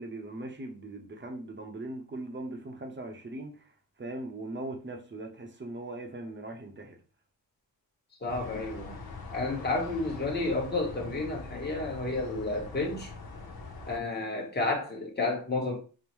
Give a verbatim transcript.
ده بيبقى ماشي بخم بدمبلين، كل دمبل فيهم خمسة وعشرين فاهم، وموت نفسه، ده تحسه ان هو ايه فاهم رايح ينتحر. صعب ايوه. انا انت عارف بالنسبه لي افضل تمرينه الحقيقه هي البنش، آه كعادة كعادة نظر